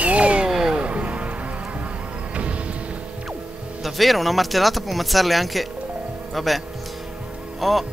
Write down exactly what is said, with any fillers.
Oh. Davvero, una martellata può ammazzarle anche... Vabbè. Oh.